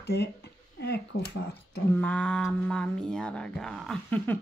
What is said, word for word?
Ecco fatto. Mamma mia, raga.